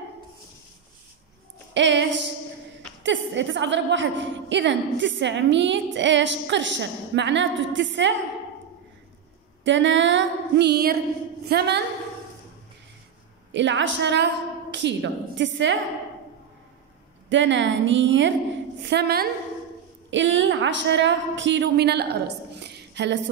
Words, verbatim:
ايش؟ تس... تسعة ضرب واحد، إذا تسعمية ايش؟ قرشا، معناته تسع دنانير، ثمن العشرة كيلو، تسع دنانير ثمن العشرة كيلو من الأرز. هلا